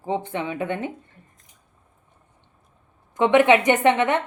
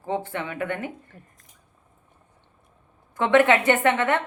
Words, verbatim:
కోప్స్ ఏమంటుందండి, కొబ్బరి కట్ చేస్తాం కదా,